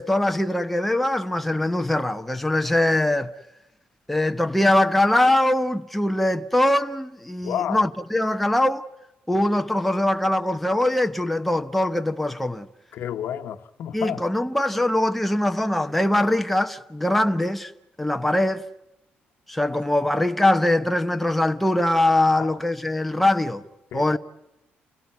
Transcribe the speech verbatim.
toda la sidra que bebas más el menú cerrado, que suele ser eh, tortilla de bacalao, chuletón y... Wow. No, tortilla de bacalao, unos trozos de bacalao con cebolla y chuletón, todo el que te puedas comer. ¡Qué bueno! Y con un vaso luego tienes una zona donde hay barricas grandes en la pared, o sea, como barricas de tres metros de altura, lo que es el radio, o el